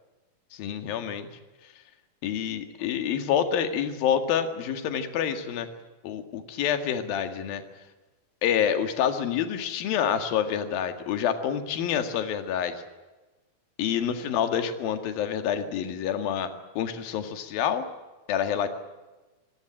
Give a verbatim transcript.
sim, realmente. E, e, e volta e volta justamente para isso, né? O, o que é a verdade, né? É, os Estados Unidos tinha a sua verdade, o Japão tinha a sua verdade. E no final das contas, a verdade deles era uma construção social, era